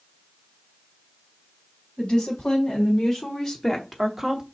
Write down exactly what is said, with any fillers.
The discipline and the mutual respect are comp